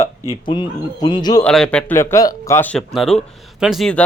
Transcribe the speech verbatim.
ఈ పుంజు అలాగే పెట్టల యొక్క కాస్ట్ చెప్తున్నారు ఫ్రెండ్స్. ఈ